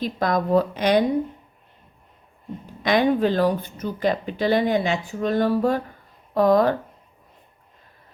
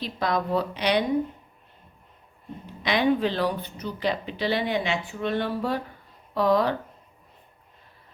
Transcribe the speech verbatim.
the power n, n belongs to capital N, a natural number, or